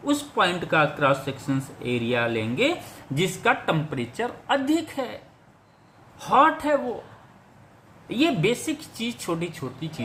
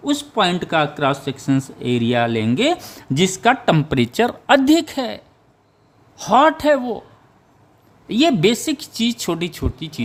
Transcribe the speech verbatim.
उस पॉइंट का cross section area लेंगे जिसका टेम्परेचर अधिक है, हॉट है वो। ये बेसिक चीज, छोटी छोटी चीज